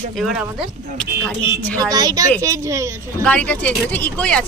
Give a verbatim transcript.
এবার আমাদের গাড়ি গাড়িটা চেঞ্জ হয়ে গেছে গাড়িটা চেঞ্জ হয়েছে ইকোই আছে